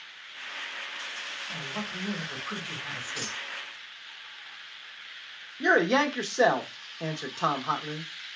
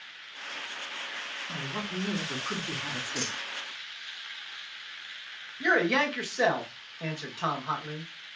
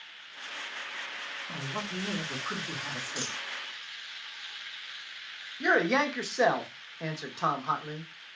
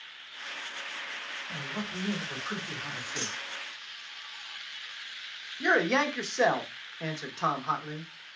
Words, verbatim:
Oh, what name could be Madison? You're a Yank yourself, answered Tom hotly.